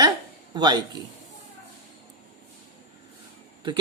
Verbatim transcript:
Y की।